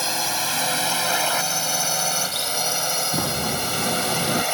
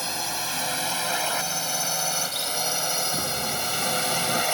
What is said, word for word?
(no speech)